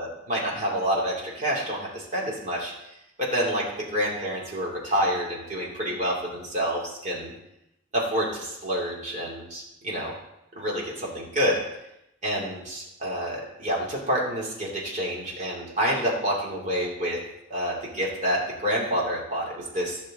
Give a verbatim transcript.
might not have a lot of extra cash, don't have to spend as much. But then like the grandparents who are retired and doing pretty well for themselves can afford to splurge and, you know, really get something good. And uh, yeah, we took part in this gift exchange, and I ended up walking away with uh, the gift that the grandfather had bought. It was this